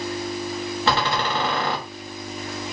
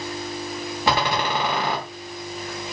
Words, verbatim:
(no speech)